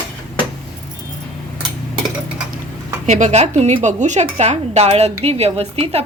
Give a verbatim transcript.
हे बघा, तुम्ही बघू शकता डाळ अगदी व्यवस्थित